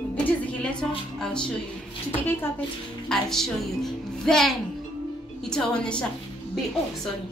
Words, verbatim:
This is the highlighter. I'll show you. two K K carpet. I'll show you. Then itaonyesha be oh sorry